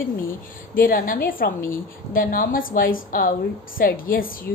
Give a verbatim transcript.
with me, they run away from me. The enormous wise owl said, yes, you